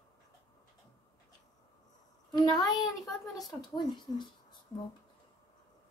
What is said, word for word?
Nein, ich wollte mir das da tun. Ich muss